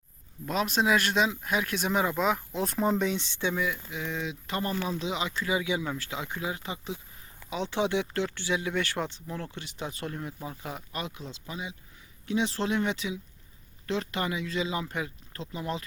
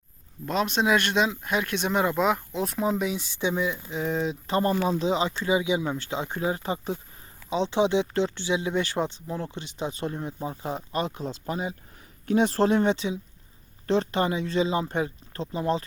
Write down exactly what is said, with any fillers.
Bağımsız Enerji'den herkese merhaba. Osman Bey'in sistemi e, tamamlandı. Aküler gelmemişti. Aküleri taktık. altı adet dört yüz elli beş watt monokristal Solinvet marka A-Class panel. Yine Solinvet'in dört tane yüz elli amper toplam altı